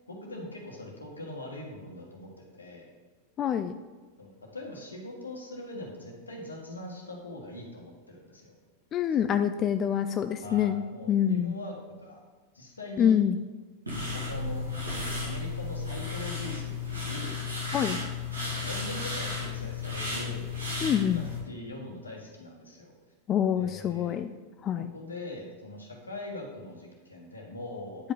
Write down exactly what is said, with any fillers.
僕でも結構それ東京の悪い部分だと思ってて、はい。あの、例えば仕事をする上でも絶対雑談した方がいいと思ってるんですよ。うん、ある程度はそうですね。はい。もうリモうん。ワークとか、実際にうん。なんかあの、アメリカのサイトロジーズっていう、はい。なんか心理学が掲載されてるうん、う本ん。って読むの大好きなんですよ。おー、すごで、い。はい。そこで、その社会学の実験でも